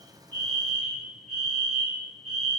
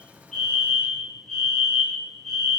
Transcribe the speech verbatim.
(no speech)